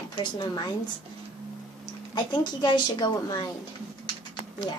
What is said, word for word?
personal minds. I think you guys should go with mine. Yeah.